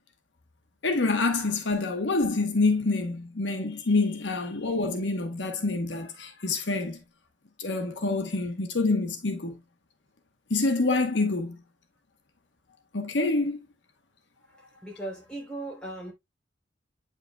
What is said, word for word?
Edra asked his father what his nickname meant, mean, um, what was the meaning of that name that his friend um, called him. He told him it's Eagle. He said, why Eagle? Okay. because eagle um